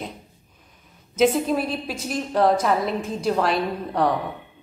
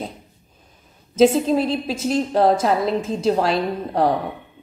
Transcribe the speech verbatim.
जैसे कि मेरी पिछली चैनलिंग थी डिवाइन